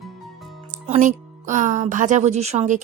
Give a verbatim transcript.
অনেক ভাজাভুজির সঙ্গে